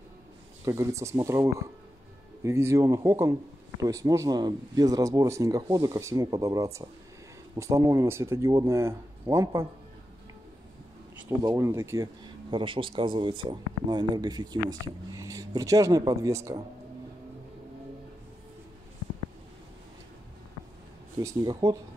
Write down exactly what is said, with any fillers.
как говорится, смотровых ревизионных окон. То есть можно без разбора снегохода ко всему подобраться. Установлена светодиодная лампа, что довольно-таки хорошо сказывается на энергоэффективности. Рычажная подвеска. То есть снегоход